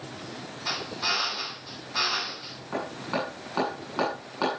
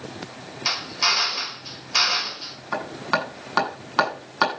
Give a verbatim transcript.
(no speech)